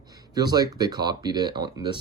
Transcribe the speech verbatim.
Feels like they copied it on this